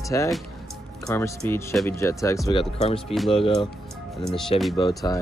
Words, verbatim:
Tag, Karma Speed, Chevy Jet Tag. So we got the Karma Speed logo and then the Chevy bow tie.